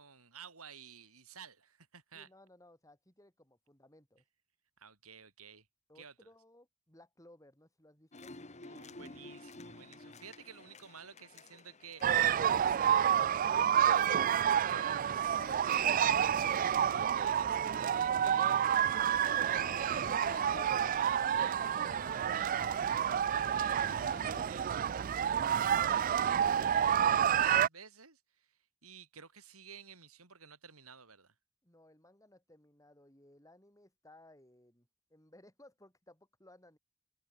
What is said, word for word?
agua y, y sal. Sí, no, no, no, o sea, sí tiene como fundamento. Ah, ok, ok. ¿Qué otros? Otro, Black Clover, no sé si lo has visto. Buenísimo, buenísimo. Fíjate que lo único malo que sí siento que... veces y creo que sigue en emisión porque no ha terminado, ¿verdad? No, el manga no ha terminado y el anime está en, en veremos porque tampoco lo han animado.